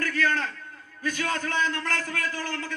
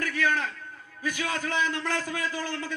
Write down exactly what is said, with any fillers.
വിശ്വാസികളായ നമ്മളെ സമയത്തോളം നമുക്ക്